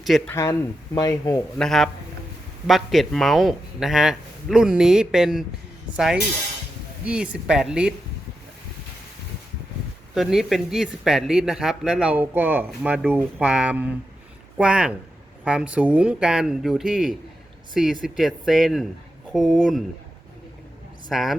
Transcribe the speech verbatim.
เจ็ดพัน ไมโฮนะครับบักเก็ตเมาส์นะฮะรุ่นนี้เป็นไซส์ยี่สิบแปดลิตรตัวนี้เป็นยี่สิบแปดลิตรนะครับแล้วเราก็มาดูความกว้างความสูงกันอยู่ที่สี่สิบเจ็ดเซนคูณสาม